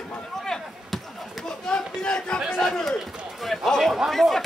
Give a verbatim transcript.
Bravo, bravo.